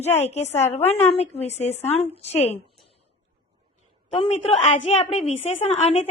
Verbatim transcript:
જાય કે સાર્વનામિક વિશેષણ છે। તો મિત્રો આજે આપણે વિશેષણ અને